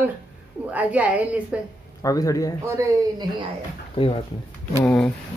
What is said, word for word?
आज आया नहीं इस पे, अभी थोड़ी है। अरे नहीं आया, कोई बात नहीं।